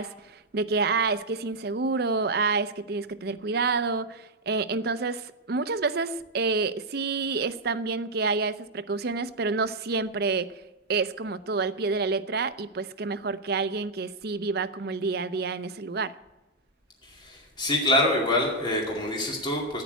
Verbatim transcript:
de que, ah, es que es inseguro, ah, es que tienes que tener cuidado. Eh, entonces, muchas veces eh, sí están bien que haya esas precauciones, pero no siempre es como todo al pie de la letra y pues qué mejor que alguien que sí viva como el día a día en ese lugar. Sí, claro, igual, eh, como dices tú, pues